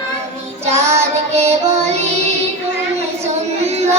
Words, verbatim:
আমি চাঁদকে বলি